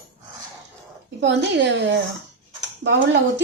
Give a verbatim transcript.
இப்போ வந்து இது பவுலில் ஊற்றி